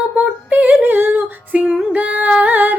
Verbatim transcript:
పొట్టిరిల్లు సింగార